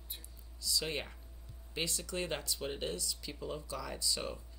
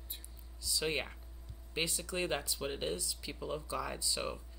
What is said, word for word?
So yeah, basically that's what it is, people of God. So